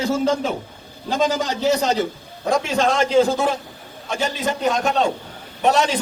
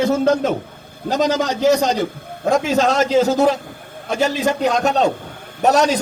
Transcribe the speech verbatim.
sundan daw nama nama ajjeesaa jiru. Rabbi isa haa ajjeesu dura ajalli isatti haa kadha'u. Balaan